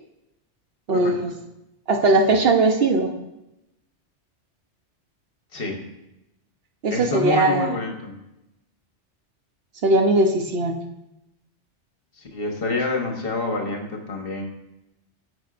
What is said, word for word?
pues hasta la fecha no he sido. Sí. Eso, Eso sería, muy, muy bonito. Sería mi decisión. Sí, estaría demasiado valiente también.